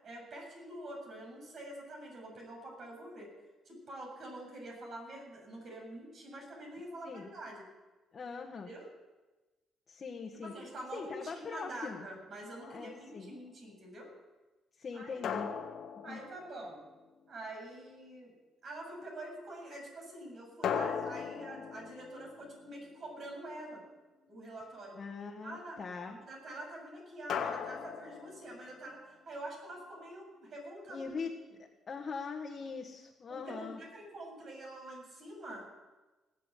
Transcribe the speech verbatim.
é pertinho do outro, eu não sei exatamente, eu vou pegar o papel e vou ver. Tipo, Paulo, porque eu não queria falar a verdade, não queria mentir, mas também não ia falar Sim. a verdade. Uhum. Entendeu? Sim, tipo sim. Assim, a gente tava sim, tava próximo. Data, mas eu não queria é, mentir, sim. mentir, entendeu? Sim, aí, entendi. Aí tá bom. Aí ela foi, pegou e ficou, é tipo assim, eu fui, aí a, a diretora ficou tipo, meio que cobrando ela, o relatório. Ah, ah tá. A Natália tá vindo aqui, a Natália tá atrás de você, a Natália... Aí eu acho que ela ficou meio revoltada. Aham, uhum, isso. Uhum. Porque no dia que eu encontrei ela lá em cima,